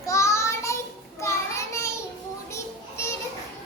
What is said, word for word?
காலை கடனை முடித்திடு